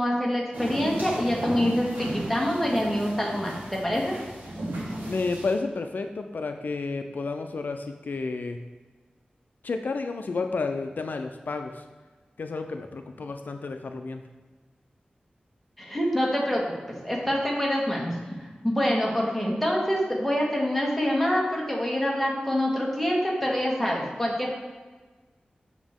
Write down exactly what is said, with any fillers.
Vamos a hacer la experiencia y ya tú me dices si quitamos o añadimos algo más, ¿te parece? Me parece perfecto para que podamos ahora sí que checar, digamos, igual para el tema de los pagos, que es algo que me preocupa bastante dejarlo bien. No te preocupes, estás en buenas manos. Bueno, Jorge, entonces voy a terminar esta llamada porque voy a ir a hablar con otro cliente, pero ya sabes, cualquier